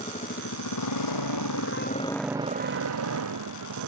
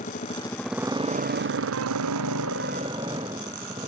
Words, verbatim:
(no speech)